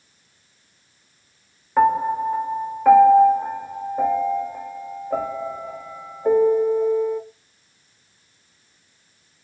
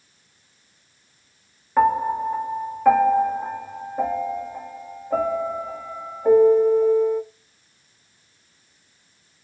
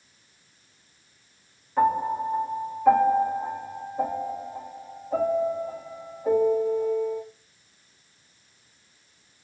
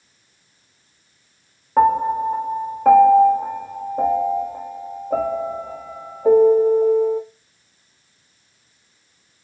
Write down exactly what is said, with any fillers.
(no speech)